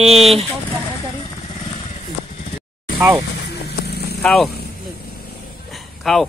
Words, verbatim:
เข้าเข้าเข้า